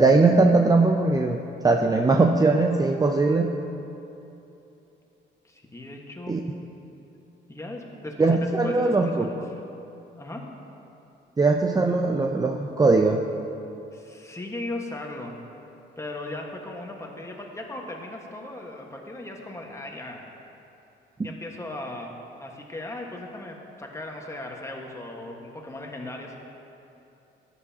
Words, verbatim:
Y ahí no es tanta trampa porque, o sea, si no hay más opciones, si es imposible. Sí, de hecho. Y, ya después ¿Llegaste de a usar lo de los scripts? Ajá. ¿Llegaste a usar los, los, los códigos? Sí llegué a usarlo, pero ya fue como una partida. Ya, ya cuando terminas todo la partida, ya es como de, ah, ya. Y empiezo a. Así que, ay, pues déjame sacar, no sé, a Arceus o un Pokémon legendarios.